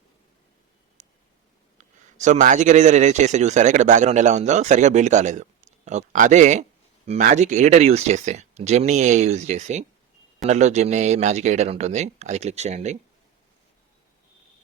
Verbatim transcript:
So magic eraser erase చేస్తే చూసారా ఇక్కడ బ్యాక్గ్రౌండ్ ఎలా ఉందో, సరిగా బిల్డ్ కాలేదు. అదే మ్యాజిక్ ఎడిటర్ యూజ్ చేస్తే, జెమినీ ఏ యూజ్ చేసి, కార్నర్లో జెమినీ ఏ మ్యాజిక్ ఎడిటర్ ఉంటుంది, అది క్లిక్ చేయండి.